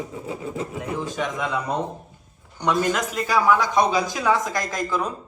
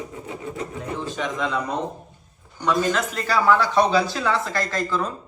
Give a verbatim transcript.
लय हुशार झाला माऊ. मम्मी नसली का मला खाऊ घालशील असं काही काही करून.